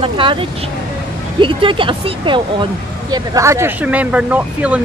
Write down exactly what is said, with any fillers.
The carriage, you could do get a seatbelt on. Yeah, but, but I just remember not feeling